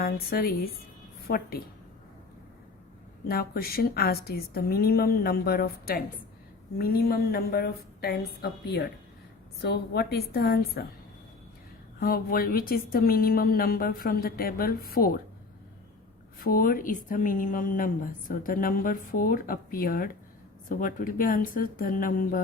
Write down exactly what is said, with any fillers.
Answer is forty. Now question asked is the minimum number of times. Minimum number of times appeared. So what is the answer? How, which is the minimum number from the table? four. four is the minimum number. So the number four appeared. So what will be answer? The number